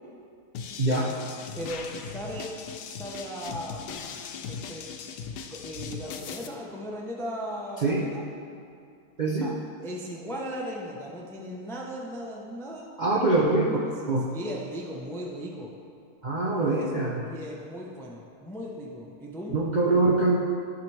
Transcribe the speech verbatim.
Ya. Pero sabe, sabe a este, la reineta, comer reineta. Sí. ¿Es, sí? Ah, es igual a la reineta, no tiene nada, nada, nada. Ah, pero rico. Sí, es rico, muy rico. Ah, bueno. Y es muy bueno, muy rico. ¿Y tú? Nunca probé el